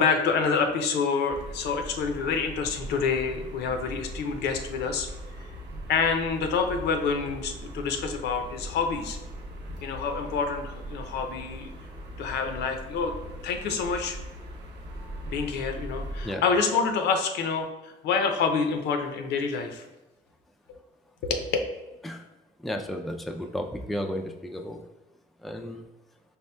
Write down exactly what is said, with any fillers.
Back to another episode. So it's going to be very interesting today. We have a very esteemed guest with us, and the topic we're going to discuss about is hobbies. You know how important you know hobby to have in life. Yo, thank you so much being here. You know, Yeah. I just wanted to ask. You know, why are hobbies important in daily life? Yeah, so that's a good topic we are going to speak about. And